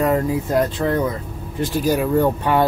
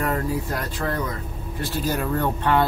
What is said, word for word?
underneath that trailer just to get a real pie.